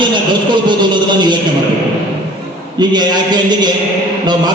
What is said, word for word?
ಬಳಸ್ಕೊಳ್ಬೋದು ಅನ್ನೋದನ್ನ ನೀವು ಯೋಚನೆ ಮಾಡಬೇಕು. ಈಗ ಯಾಕೆ ಅಂದಿಗೆ ನಾವು